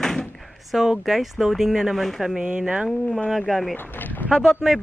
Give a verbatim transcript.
So guys, loading na naman kami ng mga gamit. How about my